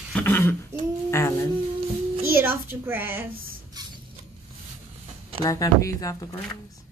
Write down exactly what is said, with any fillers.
Alan. Eat off the grass. Black eyed peas off the grass?